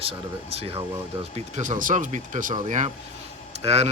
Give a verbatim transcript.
side of it and see how well it does. Beat the piss out of the subs, beat the piss out of the amp. And